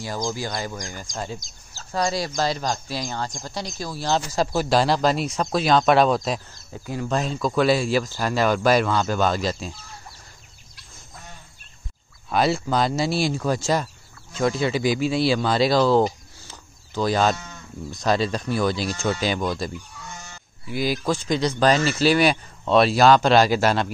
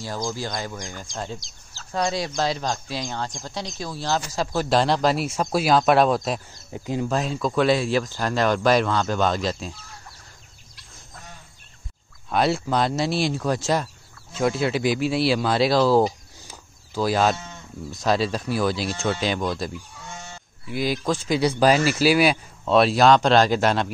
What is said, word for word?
या वो भी गायब हुए हैं, सारे सारे बाहर भागते हैं यहाँ से, पता नहीं क्यों। यहाँ पे सबको दाना पानी सब कुछ यहाँ पड़ा होता है, लेकिन बाहर इनको खुला एरिया पसंद है और बाहर वहाँ पे भाग जाते हैं। हाल मारना नहीं है इनको, अच्छा छोटे छोटे बेबी नहीं है, मारेगा वो तो यार सारे ज़ख्मी हो जाएंगे, छोटे हैं बहुत अभी। ये कुछ पे जैसे बाहर निकले हुए हैं और यहाँ पर आके दाना